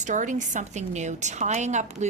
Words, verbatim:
starting something new, tying up loose